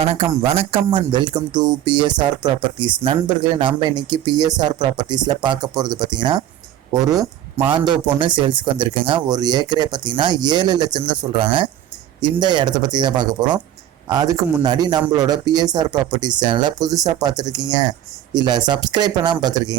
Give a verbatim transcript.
வணக்கம் வணக்கம் and welcome to PSR properties. நண்பர்களே, நம்ம இன்னைக்கு பிஎஸ்ஆர் ப்ராப்பர்ட்டிஸில் பார்க்க போகிறது பார்த்தீங்கன்னா ஒரு மாந்தோப்பு ஒன்று சேல்ஸுக்கு வந்திருக்குங்க. ஒரு ஏக்கரே பார்த்தீங்கன்னா ஏழு லட்சம் தான் சொல்கிறாங்க. இந்த இடத்த பற்றி தான் பார்க்க போகிறோம். அதுக்கு முன்னாடி நம்மளோட பிஎஸ்ஆர் ப்ராப்பர்ட்டிஸ் சேனலை புதுசாக பார்த்துருக்கீங்க இல்லை சப்ஸ்கிரைப் பண்ணாமல் பார்த்துருக்கீங்க